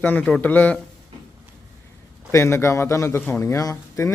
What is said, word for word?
ਤੁਹਾਨੂੰ ਟੋਟਲ ਤਿੰਨ ਗਾਵਾਂ ਤੁਹਾਨੂੰ ਦਿਖਾਉਣੀਆਂ ਵਾ ਤਿੰਨ